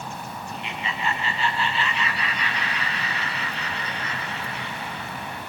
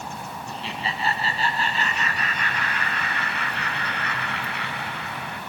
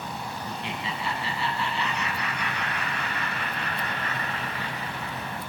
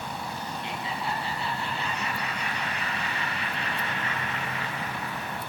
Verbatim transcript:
(no speech)